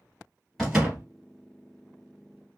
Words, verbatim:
(no speech)